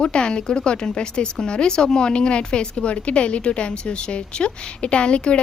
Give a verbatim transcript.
Tan liquid cotton press తీసుకున్నారు. ఈ soap morning night ఫేస్కి బాడీకి డైలీ టూ టైమ్స్ యూజ్ చేయొచ్చు. ఈ ట్యాన్ లిక్విడ్